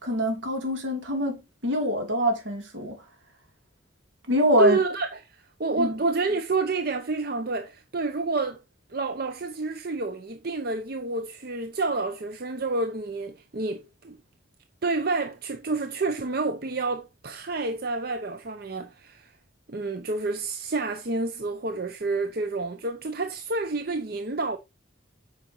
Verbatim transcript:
可能高中生他们比我都要成熟，比我。对对对，我我我觉得你说这一点非常对。对，如果老老师其实是有一定的义务去教导学生，就是你你对外就就是确实没有必要太在外表上面。嗯，就是下心思，或者是这种，就就它算是一个引导